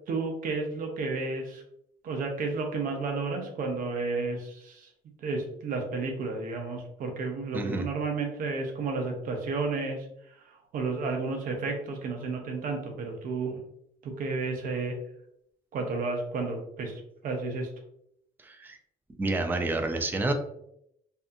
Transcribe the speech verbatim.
¿Tú qué es lo que ves? O sea, ¿qué es lo que más valoras cuando es, es las películas, digamos? Porque lo que Ujú. normalmente es como las actuaciones o los, algunos efectos que no se noten tanto, pero tú, ¿tú qué ves eh, cuando lo has- cuando pues, haces esto? Mira, Mario, relacionado